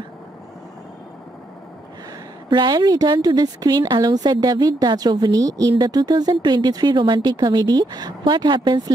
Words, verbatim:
Ryan returned to the screen alongside David Duchovny in the two thousand twenty-three romantic comedy What Happens